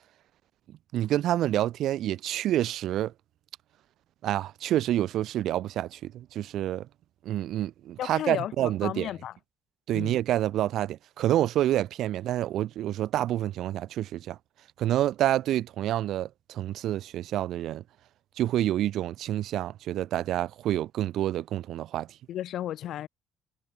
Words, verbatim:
你跟他们聊天也确实，哎呀，确实有时候是聊不下去的。就是，嗯嗯，他 要看 get 不到聊什么你的点，方面吧。对，你也 嗯。get 不到他的点。可能我说的有点片面，但是我我说大部分情况下确实这样。可能大家对同样的层次学校的人，就会有一种倾向，觉得大家会有更多的共同的话题。一个生活圈。